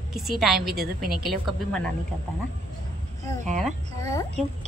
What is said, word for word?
किसी टाइम भी दे दो पीने के लिए, वो कभी मना नहीं करता ना, है ना? क्यों